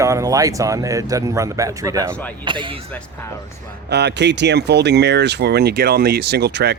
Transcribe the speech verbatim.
on and the light's on, it doesn't run the battery well, down. That's right. They use less power as well. Uh, K T M folding mirrors for when you get on the single track